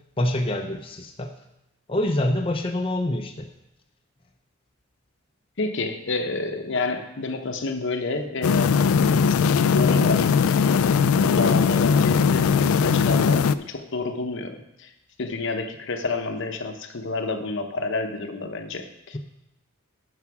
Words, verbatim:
başa geldi bir sistem. O yüzden de başarılı olmuyor işte. Peki, e, yani demokrasinin böyle e, çok doğru bulmuyor. İşte dünyadaki küresel anlamda yaşanan sıkıntılar da bununla paralel bir durumda bence.